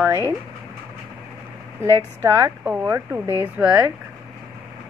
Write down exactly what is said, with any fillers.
Fine. Let's start our today's work.